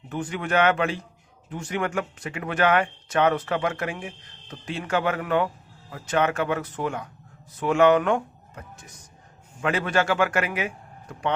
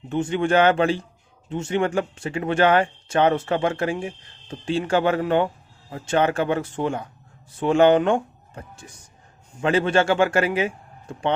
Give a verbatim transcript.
दूसरी भुजा है बड़ी, दूसरी मतलब सेकंड भुजा है चार, उसका वर्ग करेंगे तो तीन का वर्ग नौ और चार का वर्ग सोलह, सोलह और नौ पच्चीस। बड़ी भुजा का वर्ग करेंगे तो पाँच